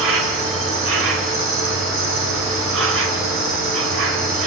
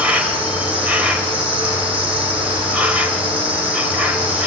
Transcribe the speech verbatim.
(no speech)